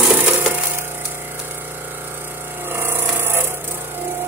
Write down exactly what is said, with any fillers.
(no speech)